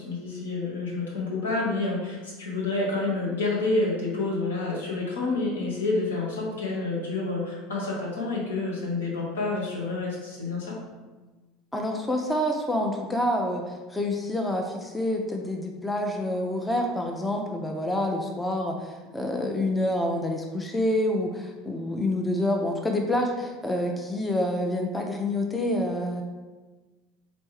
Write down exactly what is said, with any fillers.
Tu me dis si, heu, je me trompe ou pas, mais heu, si tu voudrais quand même, heu, garder, heu, tes pauses, voilà, sur écran, mais essayer de faire en sorte qu'elles, heu, durent, heu, un certain temps et que ça ne déborde pas, heu, sur le reste, c'est bien ça? Alors soit ça, soit en tout cas, heu, réussir à fixer peut-être des des plages, heu, horaires. Par exemple, bah, voilà, le soir, heu, une heure avant d'aller se coucher ou ou une ou deux heures ou en tout cas des plages, heu, qui, heu, viennent pas grignoter, heu